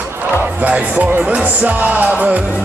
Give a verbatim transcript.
Wij vormen samen